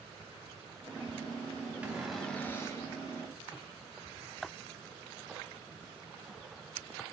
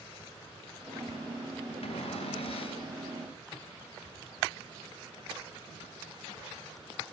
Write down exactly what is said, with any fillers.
(no speech)